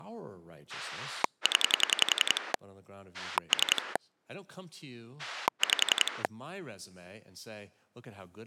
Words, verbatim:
our righteousness, but on the ground of your great mercies. I don't come to you with my resume and say, look at how good